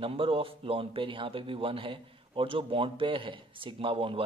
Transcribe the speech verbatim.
number of lone pair यहाँ पे भी वन है और जो बॉन्ड पेयर है सिग्मा बॉन्ड